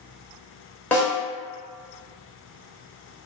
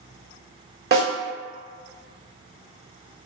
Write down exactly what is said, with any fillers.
(no speech)